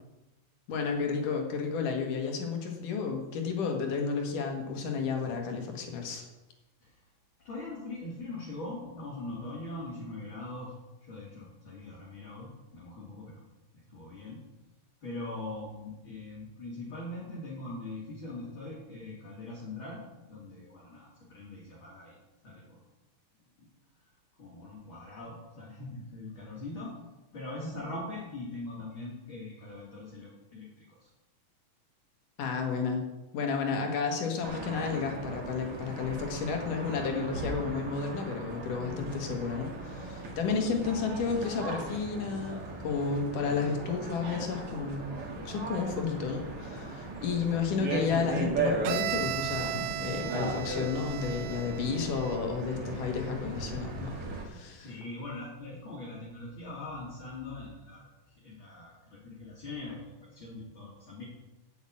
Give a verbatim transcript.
Bueno, qué rico, qué rico la lluvia. ¿Y hace mucho frío? ¿Qué tipo de tecnología usan allá para calefaccionarse? Todavía el frío, el frío no llegó, estamos en otoño, diecinueve grados. Yo de hecho salí de remera hoy, me mojé un poco, pero estuvo bien. Pero eh, principalmente tengo en mi edificio donde estoy eh, caldera central, donde, bueno, nada, se prende y se apaga y sale por como por un cuadrado, sale el calorcito. Pero a veces se rompe y tengo también eh, calefactores elé- eléctricos. Ah, buena. Buena, buena. Acá se usa más que nada el gas para, cale- para calefaccionar. No es una tecnología como muy moderna, pero, pero bastante segura, ¿no? También hay gente en Santiago que usa parafina, como para las estufas esas, como... Son como un foquito, ¿no? Y me imagino que ya la gente más pudiente pues usa eh, calefacción, ¿no? De, ya de piso o de estos aires acondicionados, ¿no? Sí, bueno, la- la- es como que la tecnología va avanzando en la, en la refrigeración y en la calefacción de todos los ámbitos.